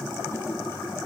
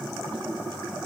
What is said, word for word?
(no speech)